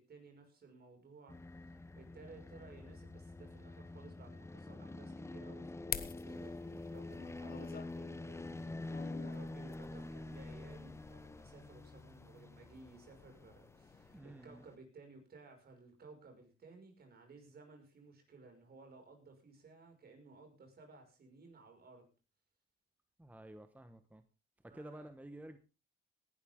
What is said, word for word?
التاني نفس الموضوع، التالت طلع يناسب بس ده في الآخر خالص بعد ما وصلنا ناس كتير سافر وسافر لما جه يسافر الكوكب التاني وبتاع، فالكوكب التاني كان عليه الزمن فيه مشكلة إن هو لو قضى فيه ساعة كأنه قضى سبع سنين على الأرض. ايوه فاهمك اه. فكده بقى ف لما يجي يرجع